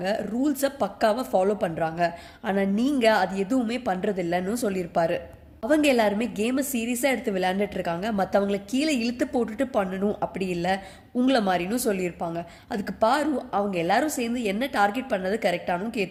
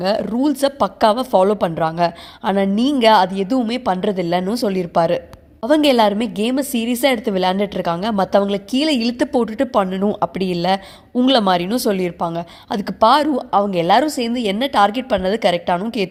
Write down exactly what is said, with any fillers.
ரூல்ஸை பக்காவாக ஃபாலோ பண்ணுறாங்க, ஆனால் நீங்கள் அது எதுவுமே பண்ணுறதில்லைன்னு சொல்லியிருப்பார். அவங்க எல்லாருமே கேமை சீரியஸாக எடுத்து விளையாண்டுட்ருக்காங்க, மற்றவங்கள கீழே இழுத்து போட்டுட்டு பண்ணணும் அப்படி இல்லை உங்களை மாதிரின்னு சொல்லியிருப்பாங்க. அதுக்கு பாரு அவங்க எல்லாரும் சேர்ந்து என்ன டார்கெட் பண்ணது கரெக்டானு கேட்டு